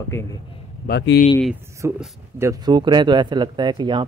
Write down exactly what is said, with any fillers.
पकेंगे। बाकी जब सूख रहे हैं तो ऐसे लगता है कि यहाँ